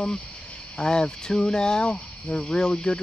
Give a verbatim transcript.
I have two now. They're really good.